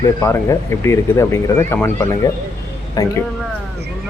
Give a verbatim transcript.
பாருங்கள் எப்படி இருக்குது அப்படிங்கிறத கமெண்ட் பண்ணுங்கள். தேங்க்யூ.